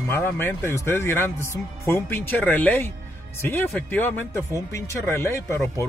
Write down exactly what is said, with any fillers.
aproximadamente. Y ustedes dirán, fue un pinche relay. Sí, efectivamente fue un pinche relay, pero por